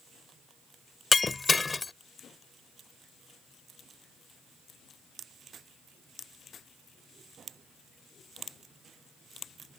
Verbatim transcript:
(no speech)